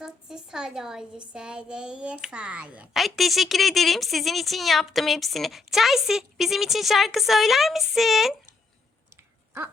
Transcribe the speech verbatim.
Ay teşekkür ederim. Sizin için yaptım hepsini. Chelsea, bizim için şarkı söyler misin?